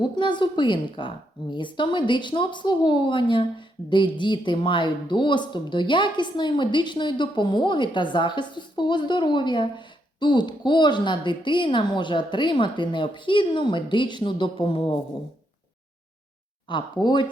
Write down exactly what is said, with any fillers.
Наступна зупинка – місто медичного обслуговування, де діти мають доступ до якісної медичної допомоги та захисту свого здоров'я. Тут кожна дитина може отримати необхідну медичну допомогу. А потім